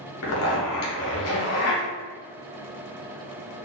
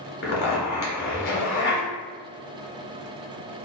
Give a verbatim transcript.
(no speech)